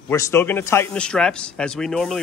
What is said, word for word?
We're still gonna tighten the straps as we normally